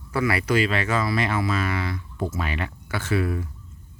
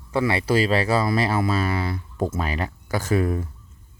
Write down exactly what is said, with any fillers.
ต้นไหนตุยไปก็ไม่เอามาปลูกใหม่แล้วก็คือ